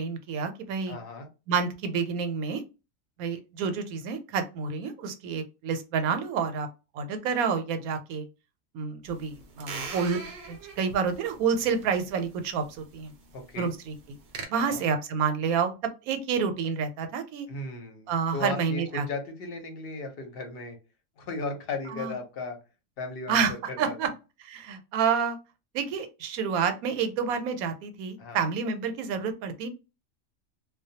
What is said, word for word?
Maintain किया कि भई हाँ, हाँ। मंथ की बिगिनिंग में भई जो-जो चीज़ें खत्म हो रही हैं उसकी एक लिस्ट बना लो और आप ऑर्डर कराओ या जाके उम, जो भी अ, होल कई बार होती है ना होलसेल प्राइस वाली कुछ शॉप्स होती हैं ओके। ग्रोसरी की, वहाँ हाँ। से आप सामान ले आओ। तब एक ये रूटीन रहता था कि अ, हुँ, तो हर आप ये महीने खुद जाके जाती थी लेने के लिए या फिर घर में कोई और कारीगर अ आपका फैमिली मेंबर करता था? अ, देखिए शुरुआत में एक दो बार मैं जाती थी, हाँ। फैमिली मेंबर की ज़रूरत पड़ती